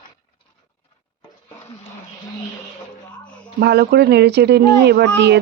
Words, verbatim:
ভালো করে নেড়ে চেড়ে নিয়ে এবার দিয়ে